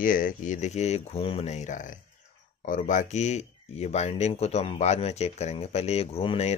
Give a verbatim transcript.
ये है कि ये देखिए ये घूम नहीं रहा है, और बाकी ये बाइंडिंग को तो हम बाद में चेक करेंगे, पहले ये घूम नहीं